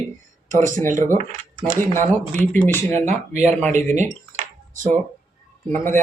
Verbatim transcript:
ತೋರಿಸ್ತೀನಿ ಎಲ್ರಿಗೂ. ನೋಡಿ, ನಾನು ಬಿ ಪಿ ಮಿಷಿನನ್ನು ವಿಯರ್ ಮಾಡಿದ್ದೀನಿ. ಸೊ ನಮ್ಮದೇ